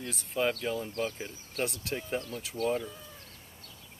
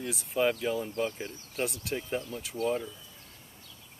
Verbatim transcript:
Use a five gallon bucket. It doesn't take that much water.